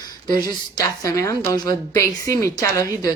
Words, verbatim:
de juste quatre semaines. Donc, je vais baisser mes calories de